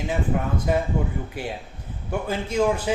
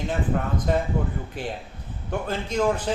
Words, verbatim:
France है और UK है। तो इनकी ओर से